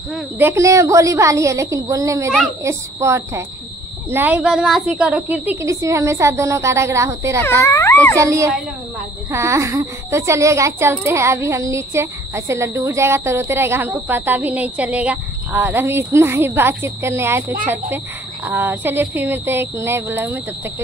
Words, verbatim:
देखने में भोली भाली है लेकिन बोलने में एकदम स्पॉट है। नहीं बदमाशी करो, कीर्ति कृष्ण में हमेशा दोनों का रगड़ा होते रहता है। तो चलिए हाँ तो चलिए गाइस चलते हैं अभी हम नीचे। ऐसे लड्डू उड़ जाएगा तो रोते रहेगा, हमको पता भी नहीं चलेगा। और अभी इतना ही बातचीत करने आए थे छत पे। और चलिए फिर मिलते हैं एक नए ब्लॉग में, तब तक